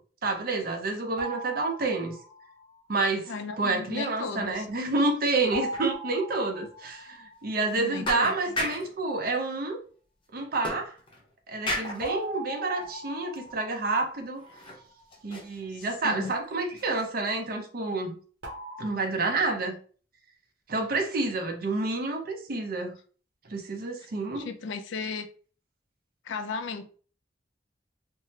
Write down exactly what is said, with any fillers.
Tá, beleza. Às vezes o governo até dá um tênis. Mas, Ai, não, pô, é criança, né? Um tênis, nem todas. E às vezes nem dá, todas. Mas também, tipo, é um, um par. É daqueles bem, bem baratinho, que estraga rápido. E já sabe, sabe como é criança, né? Então, tipo, não vai durar nada. Então precisa, de um mínimo precisa. Precisa sim. Tipo, também ser casamento.